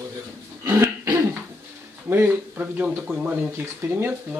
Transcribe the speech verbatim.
Мы проведем такой маленький эксперимент.